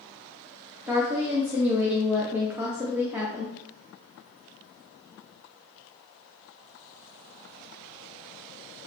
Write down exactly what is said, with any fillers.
darkly insinuating what may possibly happen.